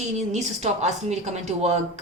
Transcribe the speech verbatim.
Needs to stop asking me to come into work.